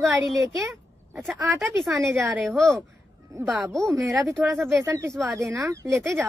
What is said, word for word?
गाड़ी लेके। अच्छा आटा पिसाने जा रहे हो? बाबू मेरा भी थोड़ा सा बेसन पिसवा देना, लेते जाओ।